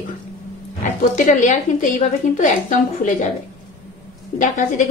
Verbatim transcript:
আর প্রত্যেকটা লেয়ার কিন্তু এইভাবে কিন্তু একদম খুলে যাবে। দেখা যাচ্ছে